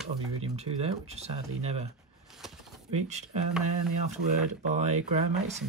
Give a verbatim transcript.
of Iridium two there, which sadly never reached, and then the afterword by Graham Mason.